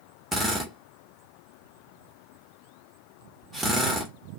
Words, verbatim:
(no speech)